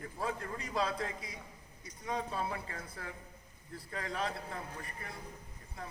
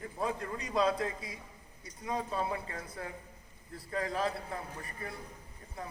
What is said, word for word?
ये बहुत ज़रूरी बात है कि इतना कॉमन कैंसर जिसका इलाज इतना मुश्किल, इतना